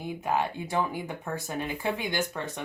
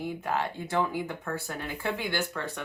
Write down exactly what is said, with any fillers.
need that. You don't need the person, and it could be this person.